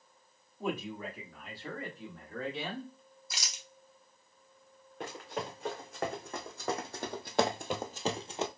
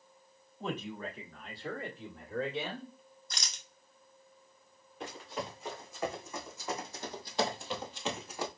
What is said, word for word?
Would you recognize her if you met her again?